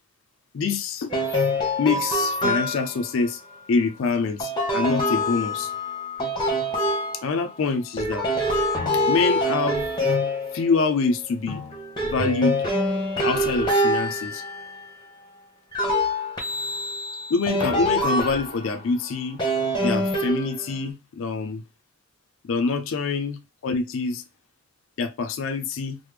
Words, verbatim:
This makes financial success a requirement and not a bonus. Another point is that men have fewer ways to be valued outside of finances. Women can, women can be valued for their beauty, their femininity, the, um, the nurturing qualities, their personality,